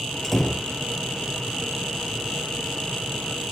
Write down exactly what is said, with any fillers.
(no speech)